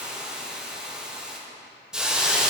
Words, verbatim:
(no speech)